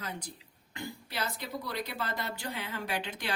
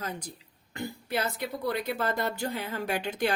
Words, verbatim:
हाँ जी, प्याज के पकोड़े के बाद आप जो है हम बैटर तैयार